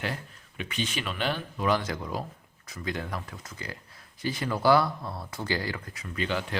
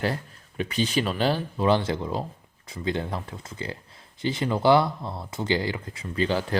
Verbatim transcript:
상태, 그리고 B 신호는 노란색으로 준비된 상태고 두 개, C 신호가 어, 두 개 이렇게 준비가 되어